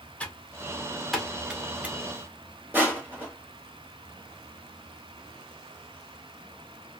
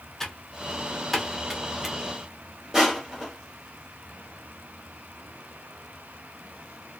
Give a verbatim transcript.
(no speech)